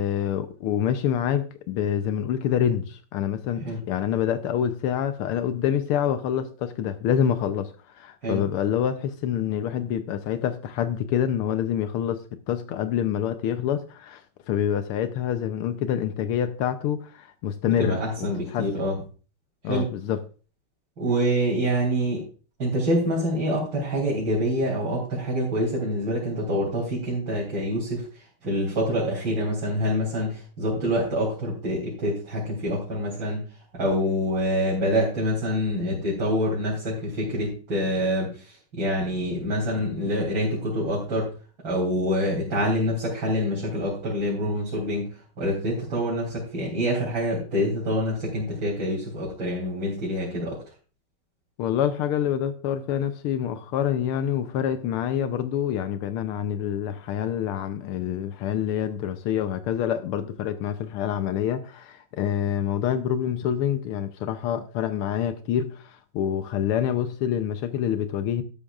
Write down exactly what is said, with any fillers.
آه، وماشي معاك ب- زي ما نقول كده رينج. انا مثلا حلو. يعني انا بدأت اول ساعة، فانا قدامي ساعة واخلص التاسك ده لازم اخلصه. حلو. فببقى اللي هو تحس ان الواحد بيبقى ساعتها في تحدي كده، ان هو لازم يخلص التاسك قبل ما الوقت يخلص. فبيبقى ساعتها زي ما نقول كده الانتاجية بتاعته بتبقى مستمرة احسن بكتير، وبتتحسن. اه. اه حلو. بالظبط. ويعني انت شايف مثلا ايه اكتر حاجة ايجابية او اكتر حاجة كويسة بالنسبة لك انت طورتها فيك انت كيوسف في الفترة الأخيرة؟ مثلا هل مثلا ظبط الوقت اكتر، بت- ابتديت تتحكم فيه اكتر مثلا، او آه، بدأت مثلا تطور نفسك في فكرة آه، يعني مثلا ل- قراية الكتب اكتر، او آه، تعلم نفسك حل المشاكل اكتر اللي هي بروبلم سولفينج، ولا ابتديت تطور نفسك في يعني ايه اخر حاجة ابتديت تطور نفسك انت فيها كيوسف اكتر يعني وملت ليها كده اكتر؟ والله الحاجة اللي بدأت أطور فيها نفسي مؤخرا يعني وفرقت معايا برضو، يعني بعيدا عن الحياة العم... الحياة اللي هي الدراسية وهكذا، لأ برضو فرقت معايا في الحياة العملية. آه، موضوع البروبلم سولفينج يعني بصراحة فرق معايا كتير، وخلاني أبص للمشاكل اللي بتواجهني